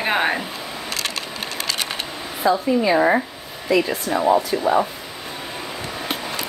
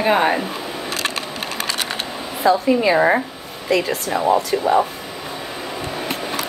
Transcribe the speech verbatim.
Oh my god. Selfie mirror. They just know all too well.